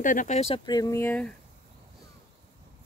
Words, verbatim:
Punta na kayo sa premiere.